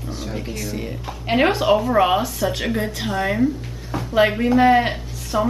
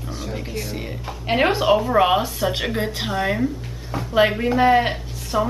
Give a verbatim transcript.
I don't know if you can see it. And it was overall such a good time. Like, we met so